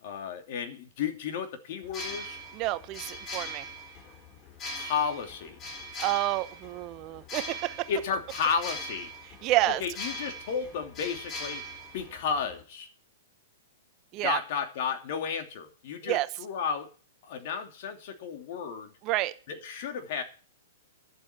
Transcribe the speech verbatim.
Uh, and do, do you know what the P word is? No, please inform me. Policy. Oh. It's our policy. Yes. Okay, you just told them basically because. Yeah. Dot, dot, dot, no answer. You just yes. threw out a nonsensical word. Right. That should have had.